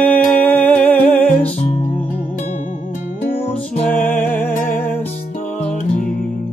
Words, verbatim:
Jesús me